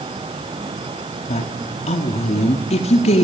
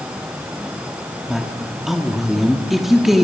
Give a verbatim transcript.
Nah, Allah yang iki